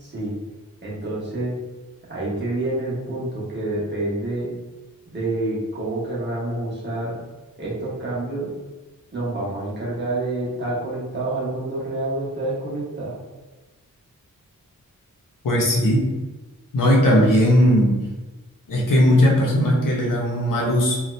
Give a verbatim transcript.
Sí, entonces ahí que viene el punto que depende de cómo querramos usar estos cambios, nos vamos a encargar de estar conectados al mundo real o estar desconectados. Pues sí, ¿no? Y también es que hay muchas personas que le dan un mal uso